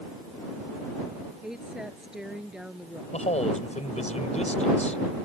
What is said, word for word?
Kate sat staring down the road. The hall is within visiting distance.